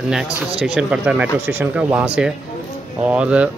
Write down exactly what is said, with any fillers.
Next station पड़ता है metro station का, वहाँ से है। और